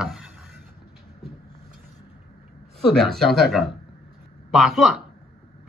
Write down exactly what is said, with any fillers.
四两香菜根，把蒜